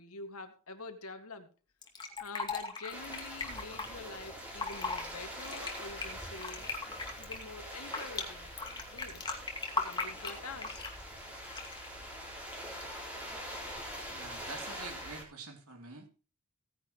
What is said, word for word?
you have ever developed uh, that genuinely made your life even more better, or you can say even more encouraging to do to complete your task? Yeah, that's a great, great question for me.